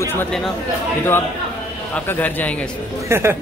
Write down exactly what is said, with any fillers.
कुछ मत लेना, ये तो आप आपका घर जाएंगे इसमें।